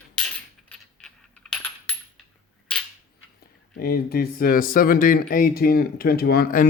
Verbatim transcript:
It is uh, seventeen, eighteen, twenty-one and